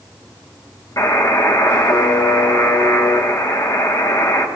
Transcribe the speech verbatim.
(no speech)